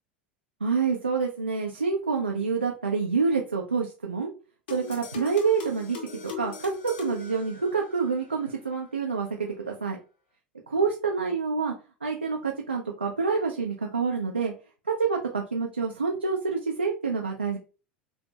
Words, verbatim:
はい、そうですね。信仰の理由だったり、優劣を問う質問、それからプライベートな儀式とか、家族の事情に深く踏み込む質問っていうのは避けてください。でこうした内容は相手の価値観とかプライバシーに関わるので、立場とか気持ちを尊重する姿勢っていうのが大切